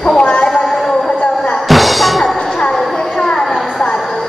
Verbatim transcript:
ถวายบรรพบุรุษพระเจ้าค่ะข้าพเจ้าไทยให้ข้านำสัตว์